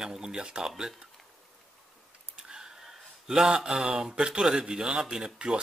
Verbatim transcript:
Andiamo quindi al tablet. L'apertura uh, del video non avviene più a